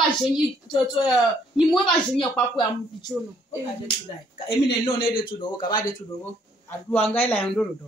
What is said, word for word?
Jenny to you move as your papa and Pichuno. Emi ne no needed to the Okabade to the Aduanga and Dodo.